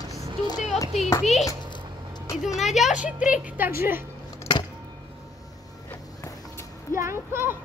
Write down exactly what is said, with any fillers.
Studio té vé idú na ďalší trik, takže Janko